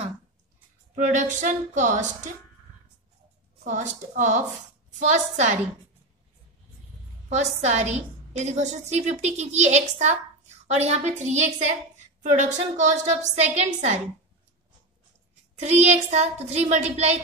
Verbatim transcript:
Production cost cost of first sari first sari is equal to three fifty, क्योंकि ये x था और यहाँ पे थ्री एक्स है। Production cost of second sari three x था तो थ्री मल्टीप्लाई